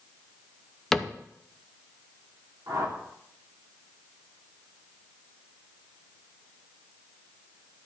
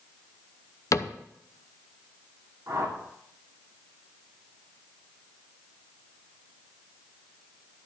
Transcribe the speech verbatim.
(no speech)